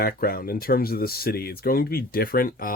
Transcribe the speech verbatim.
background in terms of the city. It's going to be different. Uh,